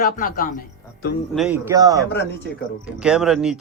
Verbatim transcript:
अपना काम है। तुम नहीं क्या कैमरा नीचे करो, कैमरा नीचे